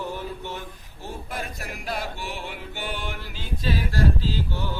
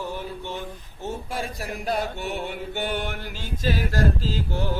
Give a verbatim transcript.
गोल गोल, ऊपर चंदा गोल गोल, नीचे धरती गोल।